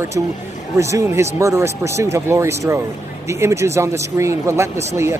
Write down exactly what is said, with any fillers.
to resume his murderous pursuit of Laurie Strode. The images on the screen relentlessly